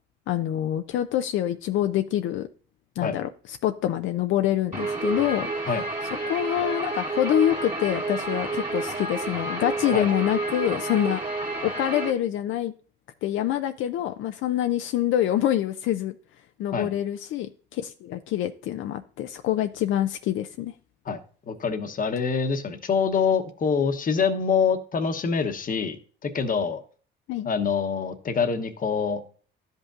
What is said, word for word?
あの、京都市を一望できる、なんだろはい。う、スポットまで登れるんですけど、はい。そこもなんか程よくて私は結構好きで、そのガチはい。でもなく、そんな丘レベルじゃなくて山だけど、まあ、そんなにしんどい思いをせずはい。登れるし、景色が綺麗っていうのもあって、そこが一番好きですね。はい。わかります。あれですよね。ちょうど、こう、自然も楽しめるし、だけど、はい。あの、手軽にこう、